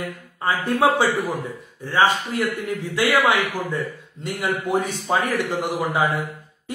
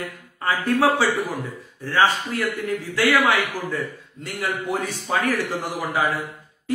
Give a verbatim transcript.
അടിമപ്പെട്ടുകൊണ്ട് രാഷ്ട്രീയത്തിന് വിധേയമായിക്കൊണ്ട് നിങ്ങൾ പോലീസ് പണിയെടുക്കുന്നത് കൊണ്ടാണ്